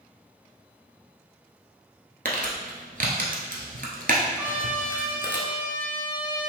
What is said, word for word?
(no speech)